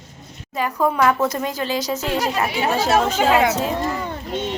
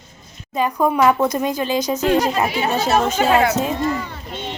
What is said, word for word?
দেখো মা প্রথমেই চলে এসেছে, এসে কাকির পাশে বসে আছে।